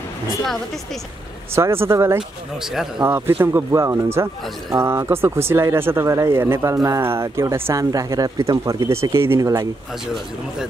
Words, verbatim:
स्वागत छ तपाईलाई। नमस्कार। प्रितमको बुवा हुनुहुन्छ। कस्तो खुसी लागिरहेछ तपाईलाई नेपालमा एउटा सान राखेर प्रितम फर्किदैछ केही दिनको लागि? हजुर हजुर, म त